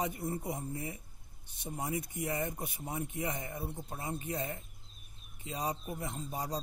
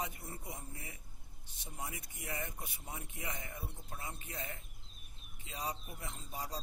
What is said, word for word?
आज उनको हमने सम्मानित किया है, उनको सम्मान किया है और उनको प्रणाम किया है कि आपको मैं हम बार बार